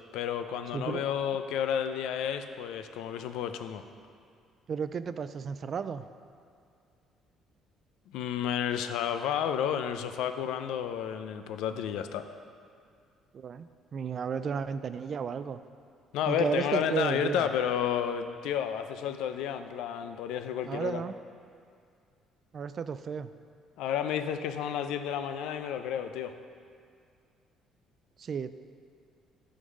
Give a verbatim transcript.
Pero cuando sí, no pero... veo qué hora del día es, pues como que es un poco chungo. ¿Pero qué te pasas encerrado? En el sofá, bro, en el sofá currando en el portátil y ya está. Bueno, ábrete una ventanilla o algo. No, a ver, tengo la ventana abierta, pero, tío, hace sol todo el día, en plan, podría ser cualquier hora. No. Ahora está todo feo. Ahora me dices que son las diez de la mañana y me lo creo, tío. Sí.